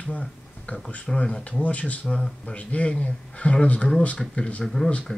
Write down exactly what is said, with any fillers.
как устроено творчество, вождение, разгрузка, перезагрузка.